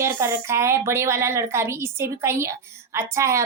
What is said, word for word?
Share कर रखा है। बड़े वाला लड़का भी, इससे भी कहीं अच्छा है।